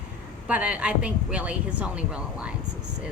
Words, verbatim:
But I, I think really his only real alliance is,